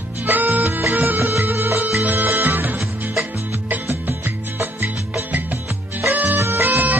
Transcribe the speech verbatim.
(no speech)